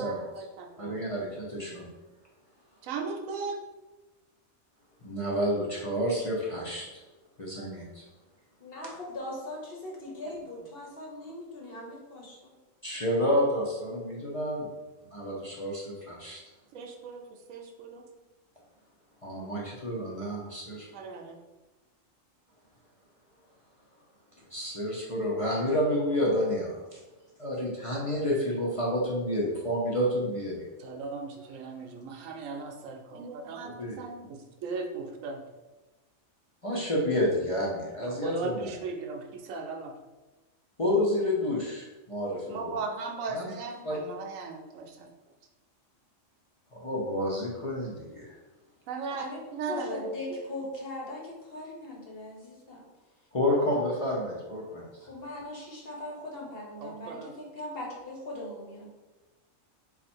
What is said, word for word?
A milyen hareketش کن. چند بود کن؟ نود و چهار صفر هشت بزنید. نه خب داستان چیز دیگه بود، تو اصلا نمیدونی همین پاشو. چرا داستان رو میدونم. نود و چهار صفر هشت سرچ برو تو سرچ برو. آه مایک تو ببندم سرچ. آره آره سرچ برو. و همین را بگو یادانیا آرید همه رفیق و فقاتون بیارید، فامیلاتون بیارید. سلام چطوری همین جون؟ من همین الان سر کارم گفته گفتم ماشا بیا دیگه همین از یه تو دوش بگیرم خیس علمم برو زیر دوش معرفه ما با هم بازی نکنیم آقای امید باشم آقا بازی کنی دیگه نه دیگه پول کردن که کاری نداره عزیزم. پول کن بفرمایید پول کنید. خب من الان شیش نفر خودم پروندم برای که فکر بیام بچه‌های خودمون بیان.